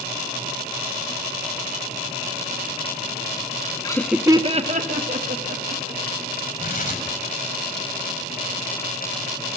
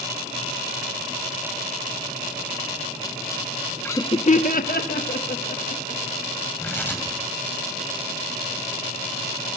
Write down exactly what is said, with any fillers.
(no speech)